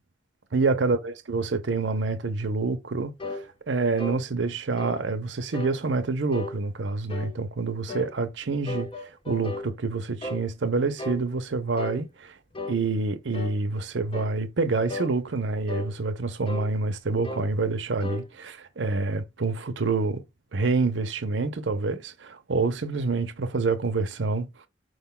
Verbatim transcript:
E a cada vez que você tem uma meta de lucro, é, não se deixar, é, você seguir a sua meta de lucro, no caso, né? Então, quando você atinge o lucro que você tinha estabelecido, você vai e, e você vai pegar esse lucro, né? E aí você vai transformar em uma stablecoin, vai deixar ali é, para um futuro reinvestimento, talvez, ou simplesmente para fazer a conversão